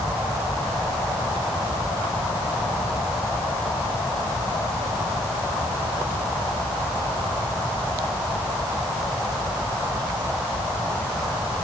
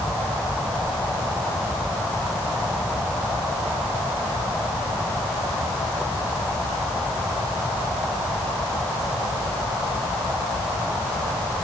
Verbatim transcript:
(no speech)